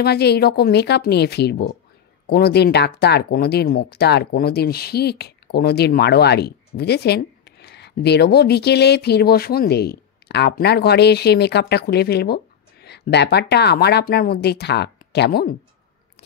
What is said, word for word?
মাঝে এইরকম মেকআপ নিয়ে ফিরবো, কোনো দিন ডাক্তার, কোনো দিন মুক্তার, কোনো দিন শিখ, কোনো দিন মারোয়ারি, বুঝেছেন? বেরোবো বিকেলে, ফিরবো সন্ধেই, আপনার ঘরে এসে মেকআপটা খুলে ফেলবো। ব্যাপারটা আমার আপনার মধ্যেই থাক, কেমন?